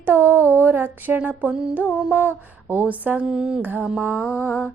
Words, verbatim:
తో రక్షణ పొందుమా ఓ సంఘమా.